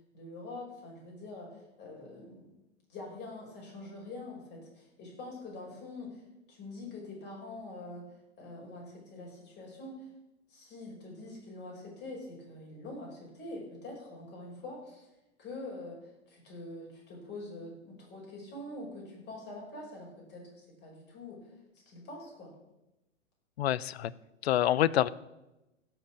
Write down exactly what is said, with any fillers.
de l'Europe, enfin je veux dire, euh, y a rien, ça change rien en fait. Et je pense que dans le fond, tu me dis que tes parents euh, euh, ont accepté la situation. S'ils te disent qu'ils l'ont accepté, c'est qu'ils l'ont accepté. Et peut-être, encore une fois, que euh, tu, te, tu te poses trop de questions ou que tu penses à leur place, alors que peut-être que c'est pas du tout ce qu'ils pensent, quoi. Ouais, c'est vrai. Tu en vrai, tu